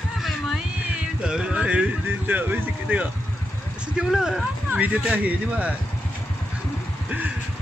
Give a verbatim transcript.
Main-main. Tak, dia tak mesti tengok. Sejauh lah. Video terakhir je buat.